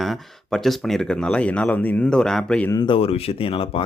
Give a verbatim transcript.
purchase பண்ணியிருக்கிறதுனால என்னால் வந்து இந்த ஒரு ஆப்பில் எந்த ஒரு விஷயத்தையும் என்னால் பார்க்க